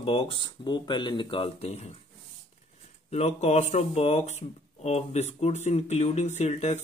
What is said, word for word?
Box वो पहले निकालते हैं। Log cost of box of biscuits including sale tax